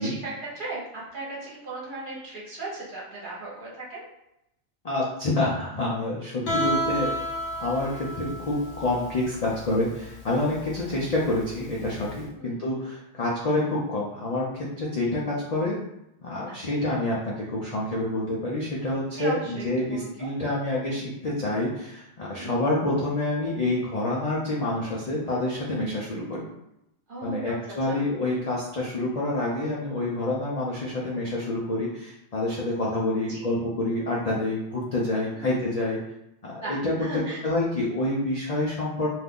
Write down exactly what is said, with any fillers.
শেখার ক্ষেত্রে আপনার কাছে কি কোনো ধরনের ট্রিক্স রয়েছে যা আপনি ব্যবহার করে থাকেন? আচ্ছা, সত্যি বলতে আমার ক্ষেত্রে খুব কম ট্রিক্স কাজ করে। আমি অনেক কিছু চেষ্টা করেছি, এটা সঠিক। হুম। কিন্তু কাজ করে খুব কম। আমার ক্ষেত্রে যেইটা কাজ করে আ আচ্ছা। সেইটা আমি আপনাকে খুব সংক্ষেপে বলতে পারি। সেটা জি, হচ্ছে অবশ্যই যে একটু বলুন তো। স্কিলটা আমি আগে শিখতে চাই, আ সবার প্রথম এ আমি এই ঘরানার যে মানুষ আছে তাদের সাথে মেশা শুরু করি। ও মানে আচ্ছা, আচ্ছা। অ্যাকচুয়ালি ওই কাজটা শুরু করার আগে আমি ওই ঘরানার মানুষের সাথে মেশা শুরু করি। তাদের সাথে কথা বলি, জি। গল্প করি, আড্ডা দেই, ঘুরতে যাই, খাইতে যাই। আ বাহ! এইটা করতে, করতে হয় কি ওই বিষয় সম্পর্কে